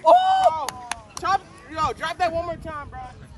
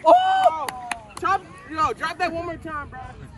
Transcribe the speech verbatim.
Oh! Drop, yo, drop that one more time, bro.